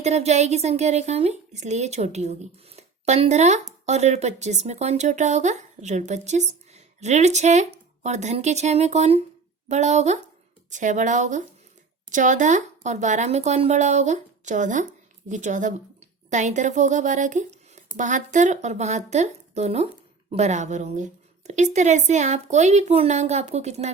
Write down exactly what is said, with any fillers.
तरफ जाएगी संख्या रेखा में, इसलिए ये छोटी होगी। पंद्रह और ऋण पच्चीस में कौन छोटा होगा? ऋण पच्चीस। ऋण छह और धन के छह में कौन बड़ा होगा? छह बड़ा होगा। चौदह और बारह में कौन बड़ा होगा? चौदह, क्योंकि चौदह दाईं तरफ होगा बारह के। बहत्तर और बहत्तर दोनों बराबर होंगे। तो इस तरह से आप कोई भी पूर्णांक आपको कितना